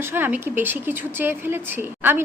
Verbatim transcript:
আমি কি বেশি কিছু চেয়ে ফেলেছি? আমি